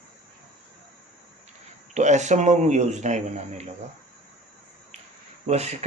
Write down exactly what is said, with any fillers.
तो असंभव योजनाएं बनाने लगा। वह